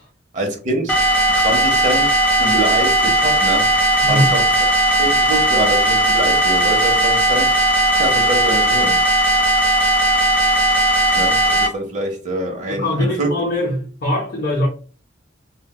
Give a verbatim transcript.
Als Kind zwanzig Cent Kugel Eis gekauft, ne? zwanzig Cent. Ja, für zwanzig Cent. Ne? Das ist dann vielleicht, äh, ein Dann kann ich fünf mal mehr warten, weil